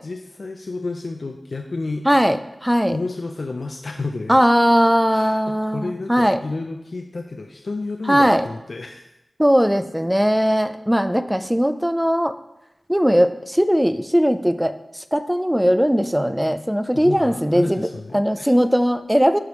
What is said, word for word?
実際仕事にしてみると逆にはいはい面白さが増したので、あこれなんかいろいろ聞いたけど人によるんだと思って。そうですね。まあだから仕事のにもよ種類種類っていうか仕方にもよるんでしょうね。そのフリーランスで自分あの仕事を選ぶ